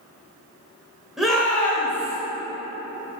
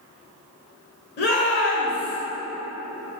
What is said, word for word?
Lance!